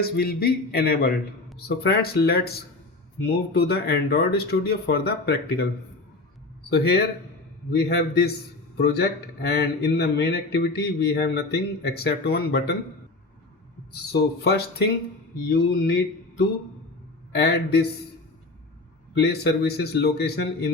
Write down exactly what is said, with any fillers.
will be enabled. So friends, let's move to the Android Studio for the practical. So here we have this project, and in the main activity we have nothing except one button. So first thing, you need to add this Play Services location in